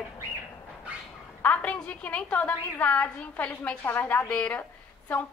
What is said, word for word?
Aprendi que nem toda amizade, infelizmente, é verdadeira. São